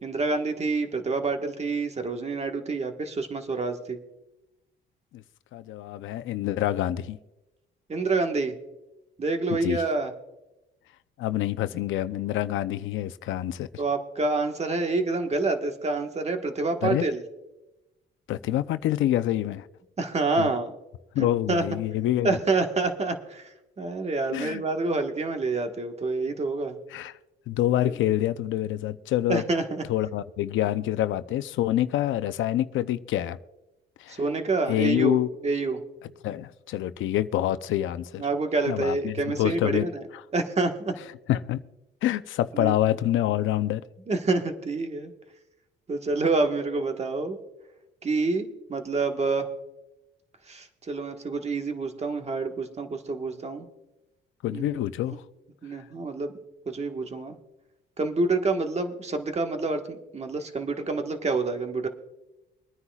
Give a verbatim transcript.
इंदिरा गांधी थी, प्रतिभा पाटिल थी, सरोजिनी नायडू थी, या फिर सुषमा स्वराज थी? इसका जवाब है इंदिरा गांधी। इंदिरा गांधी। देख लो जी। भैया। अब नहीं फंसेंगे, अब इंदिरा गांधी ही है इसका तो आंसर। आपका आंसर है एकदम गलत, इसका आंसर है प्रतिभा अरे, पाटिल। प्रतिभा पाटिल थी क्या सही में? हाँ। ओ भाई, ये भी गलत। अरे यार, मेरी बात को हल्के में ले जाते हो तो यही तो होगा। दो बार खेल दिया तुमने मेरे साथ। चलो अब थोड़ा विज्ञान की तरफ आते हैं। सोने का रासायनिक प्रतीक क्या है? सोने का एयू। एयू। एयू। अच्छा, चलो ठीक है, बहुत सही आंसर। आपको क्या अब लगता है, आपने इसमें केमिस्ट्री नहीं पढ़ी थोड़े मैंने? सब पढ़ा हुआ है तुमने, ऑलराउंडर। ठीक है। तो चलो आप मेरे को बताओ कि मतलब, चलो मैं आपसे कुछ इजी पूछता हूँ, हार्ड पूछता हूँ, कुछ तो पूछता हूँ। कुछ भी पूछो। हाँ मतलब कुछ भी पूछूंगा। कंप्यूटर का मतलब, शब्द का मतलब अर्थ, मतलब कंप्यूटर का मतलब क्या होता है, कंप्यूटर?